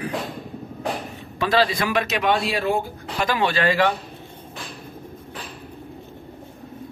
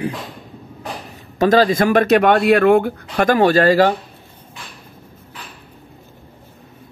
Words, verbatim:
पंद्रह दिसंबर के बाद ये रोग खत्म हो जाएगा।